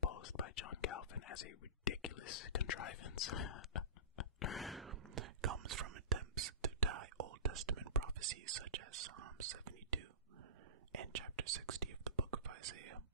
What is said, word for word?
posed by John Calvin as a ridiculous contrivance, comes from attempts to tie Old Testament prophecies such as Psalm seventy-two and chapter sixty of the book of Isaiah